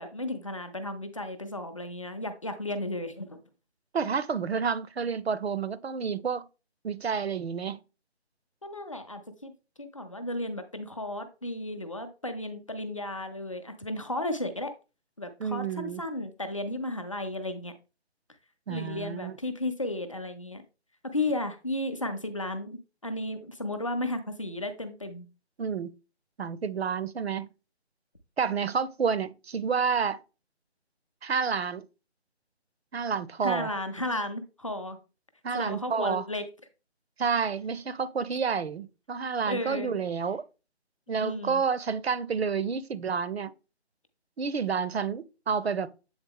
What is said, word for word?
แบบไม่ถึงขนาดไปทำวิจัยไปสอบ อะไรงี้นะ อยาก อยากเรียนเฉย ๆ แต่ถ้าสมมุติเธอทำ เธอเรียน ป.โท มันก็ต้องมีพวกวิจัย อะไรอย่างงี้ไหม? ก็นั่นแหละ อาจจะคิด คิดก่อนว่าจะเรียนแบบเป็นคอร์สดี หรือว่าไปเรียนปริญญาเลย อาจจะเป็นคอร์สเฉย ๆ ก็ได้ แบบอืคอร์สสม ั้น ๆ แต่เรียนที่มหาลัย อะไรอย่างเงี้ย หรือเรียนแบบอา ที่พิเศษ อะไรเงี้ย แล้วพี่อะ ยี่ สามสิบล้าน อันนี้สมมุติว่าไม่หักภาษีได้เต็ม ๆ อืม สามสิบล้าน ใช่ไหม กับในครอบครัวเนี่ย คิดว่า ห้าล้าน ห้าล้าน พอ ห้าล้าน ห้าล้าน พอ ห้า แสดงว่าครอบคล้านพอ รัวเล็ก ใช่ ไม่ใช่ครอบครัวที่ใหญ่ ก็ ห้าล้าน ก็อยู่เออ แล้ว แลอ้ืวก็ม ฉันกันไปเลย ยี่สิบล้าน เนี่ย ยี่สิบล้าน ฉันเอาไปแบบ